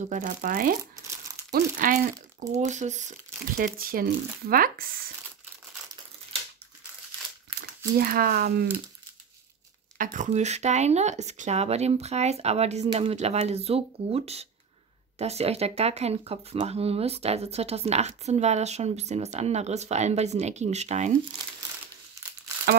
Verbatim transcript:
sogar dabei. Und ein großes Plättchen Wachs. Wir haben Acrylsteine, ist klar bei dem Preis, aber die sind dann mittlerweile so gut, dass ihr euch da gar keinen Kopf machen müsst. Also zweitausendachtzehn war das schon ein bisschen was anderes, vor allem bei diesen eckigen Steinen.